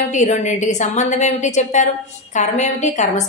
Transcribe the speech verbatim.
రెండింటికి సంబంధం ఏమిటి చెప్పారు. కర్మ ఏమిటి, కర్మ